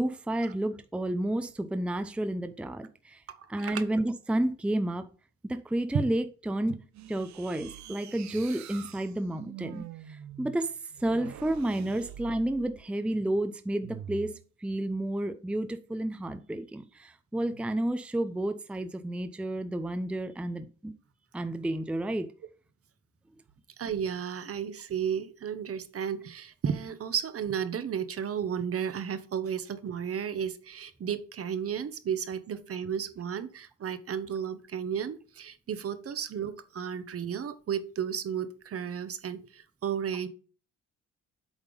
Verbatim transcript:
fire looked almost supernatural in the dark, and when the sun came up, the crater lake turned turquoise like a jewel inside the mountain. But the sulfur miners climbing with heavy loads made the place feel more beautiful and heartbreaking. Volcanoes show both sides of nature, the wonder and the and the danger, right? Uh, yeah, I see. I understand. And also another natural wonder I have always admired is deep canyons beside the famous one, like Antelope Canyon. The photos look unreal with those smooth curves and orange